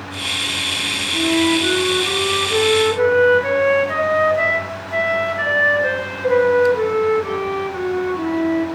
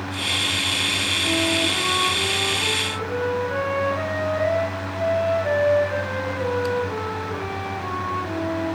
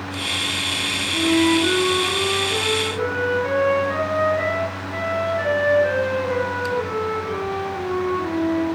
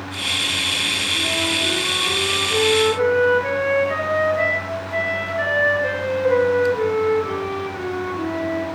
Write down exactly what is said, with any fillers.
(no speech)